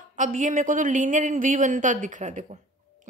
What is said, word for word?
अब ये मेरे को तो लीनियर इन वी बनता दिख रहा है, देखो